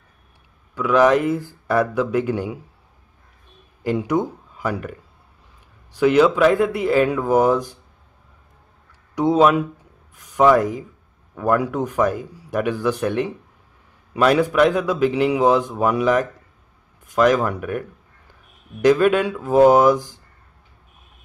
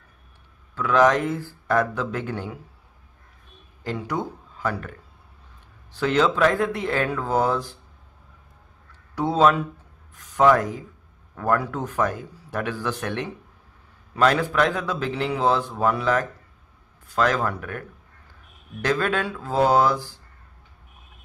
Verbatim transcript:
price at the beginning into one hundred. So your price at the end was two hundred fifteen thousand one hundred twenty-five, that is the selling, minus price at the beginning was one lakh five hundred, dividend was